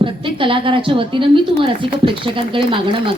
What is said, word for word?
प्रत्येक कलाकाराच्या वतीनं मी तुम्हा रसिक प्रेक्षकांकडे मागणं मागते